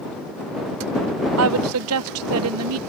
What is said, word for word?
I would suggest that in the meantime